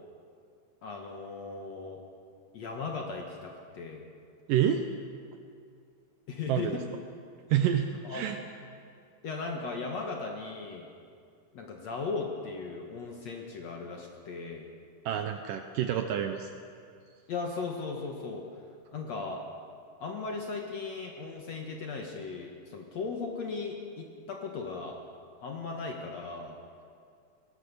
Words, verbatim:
あのー山形行きたくて。えなんでですか？いや、なんか山形に、なんか蔵王っていう温泉地があるらしくて。あ、なんか聞いたことあります。いや、そうそうそうそう。なんか、あんまり最近温泉行けてないし、その東北に行ったことがあんまないから、